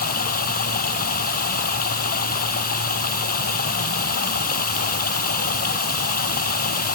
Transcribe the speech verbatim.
(no speech)